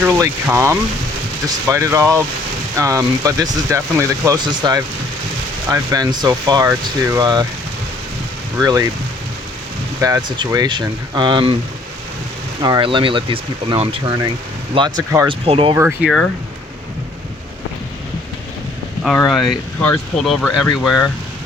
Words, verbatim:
Really calm despite it all, um, but this is definitely the closest I've I've been so far to uh, really bad situation. Um, all right, let me let these people know I'm turning. Lots of cars pulled over here. All right, cars pulled over everywhere.